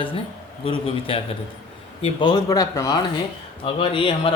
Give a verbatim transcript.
ने गुरु को भी त्याग करे थे। ये बहुत बड़ा प्रमाण है। अगर ये हमारा